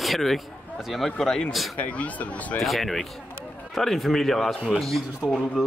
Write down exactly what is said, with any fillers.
Kan du ikke? Altså, jeg må ikke gå derind, så kan jeg ikke vise dig det desværre. Det kan du ikke. Der er din familie, Rasmus. Det er lige så stort, du er blevet.